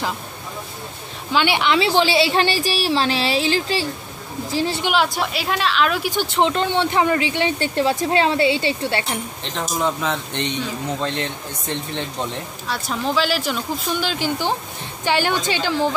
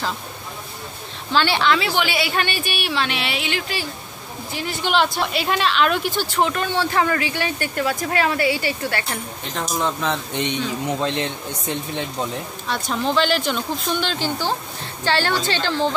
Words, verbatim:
মানে আমি বলি এখানে যেই মানে ইলেকট্রিক জিনিসগুলো আছে এখানে আরো কিছু ছোটর মধ্যে আমরা রিং লাইট দেখতে পাচ্ছি ভাই আমাদের এইটা একটু দেখেন এটা হলো আপনার এই মোবাইলের সেলফি লাইট বলে আচ্ছা মোবাইলের জন্য খুব সুন্দর কিন্তু চাইলে হচ্ছে এটা